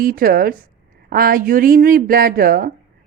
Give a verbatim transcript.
ureters, our urinary bladder